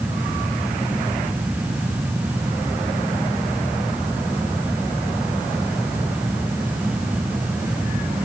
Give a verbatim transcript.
(no speech)